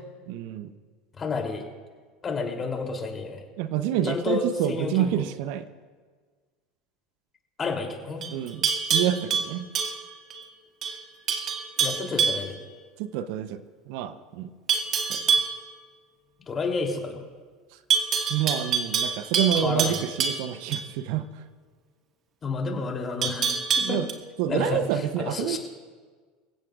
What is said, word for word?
うん。かなり、かなりいろんなことしなきゃいけない。やっぱ地面に液体窒素をぶちまけるしかない。あればいいけどね。うん。いうやつだけどね。まあちょっとだったら大丈夫。ちょっとだったら大丈夫。まあ、うん。ドライアイスとかよ。まあ、うん、なんかそれも同じく死にそうな気がするが。あ、まあでもあれ、あの、そうだね。